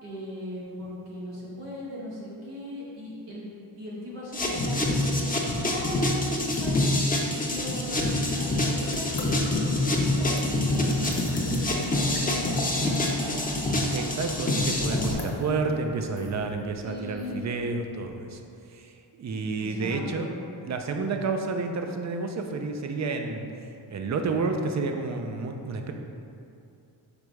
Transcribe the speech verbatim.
eh, porque no se puede, no sé qué, y el, y el tipo así como, no, sí, está bien, pero ella sí, ella exacto, y se pone música fuerte, empieza a bailar, empieza a tirar fideos, todo eso. Y de hecho, claro, la segunda causa de interrupción de negocio feri- sería en, en Lotte World, que sería como un- una especie